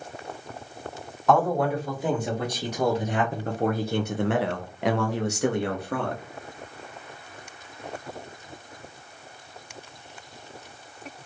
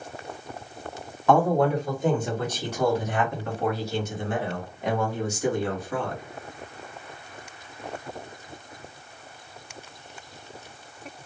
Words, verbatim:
All the wonderful things of which he told had happened before he came to the meadow, and while he was still a young frog.